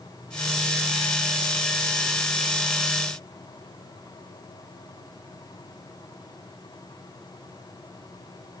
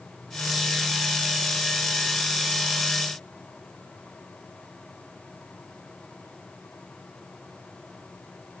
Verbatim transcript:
(no speech)